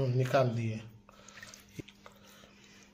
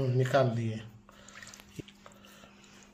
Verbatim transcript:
निकाल दिए।